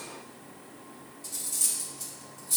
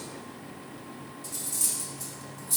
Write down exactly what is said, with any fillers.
(no speech)